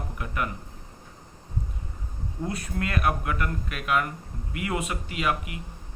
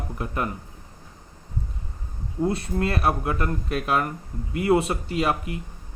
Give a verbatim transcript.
अपघटन, ऊष्मीय अपघटन के कारण बी हो सकती है आपकी